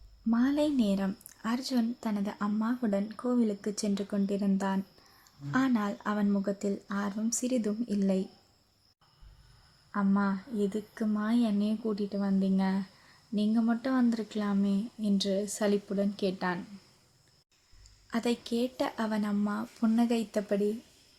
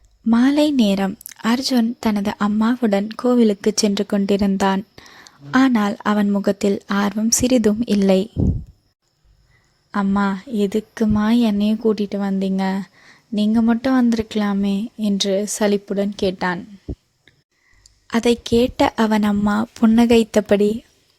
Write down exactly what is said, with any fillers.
மாலை நேரம். அர்ஜுன் தனது அம்மாவுடன் கோவிலுக்கு சென்று கொண்டிருந்தான். ஆனால் அவன் முகத்தில் ஆர்வம் சிறிதும் இல்லை. அம்மா, எதுக்குமா என்னையும் கூட்டிகிட்டு வந்தீங்க? நீங்கள் மட்டும் வந்திருக்கலாமே என்று சலிப்புடன் கேட்டான். அதை கேட்ட அவன் அம்மா புன்னகைத்தபடி,